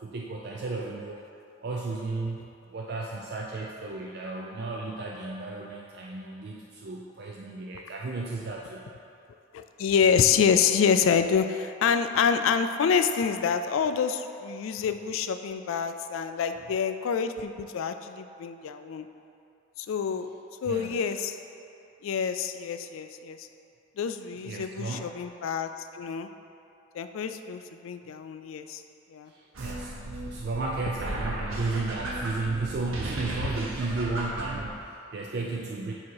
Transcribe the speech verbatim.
to take water instead of you know us using waters in sachets or with that will now litter the environment and lead to poisoning the earth. Have you noticed that too? Yes, yes, yes, I do. And and and funniest thing is that all those reusable shopping bags and like they encourage people to actually bring their own. So so Yeah. yes, yes, yes, yes, yes. Those Yes. reusable Go on. shopping bags, you know, to encourage people to bring their own. Yes, yeah. Yes. Supermarkets are now encouraging that using so it's not the easy one and they expect you to bring